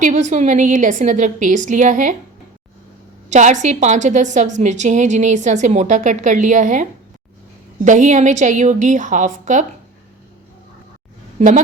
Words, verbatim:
Table spoon मैंने ये लहसुन अदरक पेस्ट लिया है। चार से पाँच अदद सब्ज मिर्चें हैं जिन्हें इस तरह से मोटा कट कर लिया है। दही हमें चाहिए होगी हाफ कप। नमक